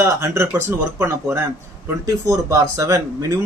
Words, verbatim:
hundred percent work பண்ண போறேன், twenty four பார் seven minimum